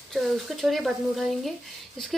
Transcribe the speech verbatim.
चलो उसको छोड़िए, बाद में उठाएंगे। इसके